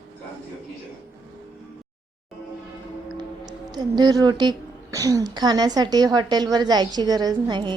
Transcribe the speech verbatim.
तंदूर रोटी खाण्यासाठी हॉटेलवर जायची गरज नाही.